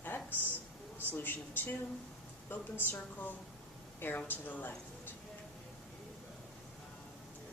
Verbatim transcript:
x, solution of two, open circle, arrow to the left.